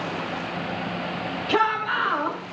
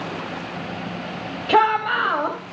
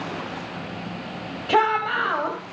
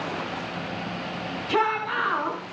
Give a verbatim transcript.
Come on!